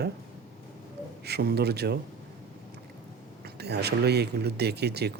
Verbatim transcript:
সৌন্দর্য। আসলে এগুলো দেখে যে